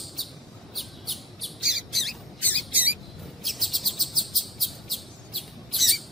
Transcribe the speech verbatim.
(no speech)